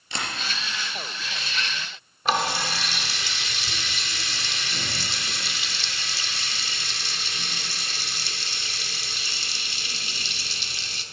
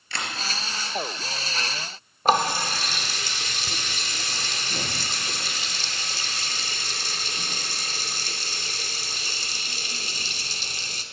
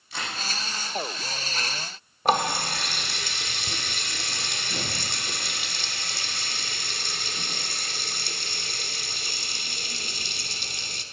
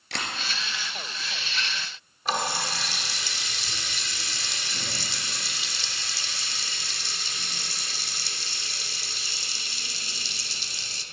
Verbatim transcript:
(no speech)